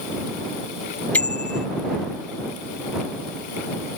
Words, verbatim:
(no speech)